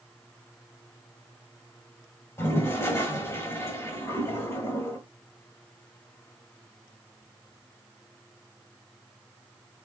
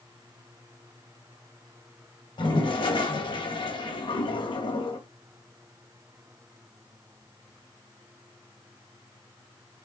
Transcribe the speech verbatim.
(no speech)